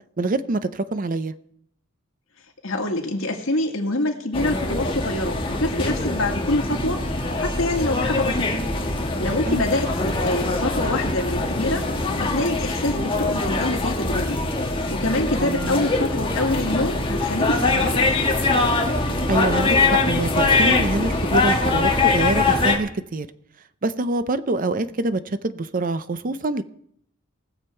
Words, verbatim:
من غير ما تتراكم عليَّ؟ هاقول لِك، أنتِ قسّمي المهمة الكبيرة لخطوات صغيرة، وكافئي نفسِك بعد كل خطوة حتى يعني لو بحاجة بسيطة. لو أنتِ بدأتِ آآ بخطوة واحدة من الكبيرة، هتلاقي الإحساس بالتقل بيقل بيها تدريجيًا. وكمان كتابة أول خطوة أول اليوم هتخلّيكِ أيوه عندِك حق، يعني تقسيم المهام الكبيرة لخطوات صغيرة بيسهّل كتير، بس هو برضه أوقات كده باتشتت بسرعة خصوصًا